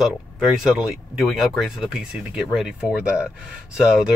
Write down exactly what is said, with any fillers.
subtle, very subtly doing upgrades to the P C to get ready for that. So there